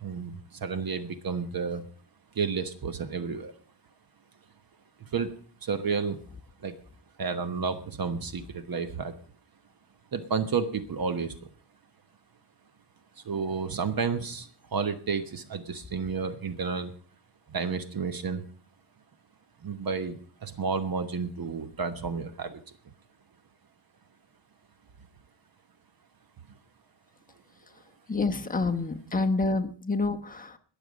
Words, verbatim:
and suddenly I become the earliest person everywhere. It felt surreal, like I had unlocked some secret life hack that punctual people always do. So sometimes all it takes is adjusting your internal time estimation by a small margin to transform your habits, I think. Yes, um, and uh, you know,